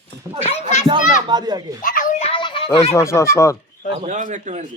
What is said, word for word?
যাও না বাড়ি আগে ওই সর সর সর